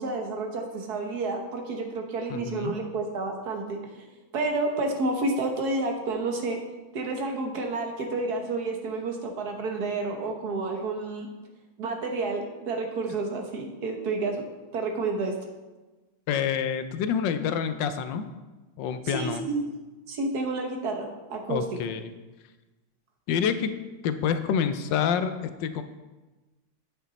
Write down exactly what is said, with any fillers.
ya desarrollaste esa habilidad, porque yo creo que al inicio a uno Ujú. le cuesta bastante. Pero pues como fuiste autodidacta, no sé, ¿tienes algún canal que te digas, uy, este me gustó para aprender o, o como algún material de recursos así, que tú digas, te recomiendo esto? Eh, tú tienes una guitarra en casa, ¿no? O un Sí, piano. sí, sí, tengo una guitarra Ok. acústica. Yo diría que, que puedes comenzar este, con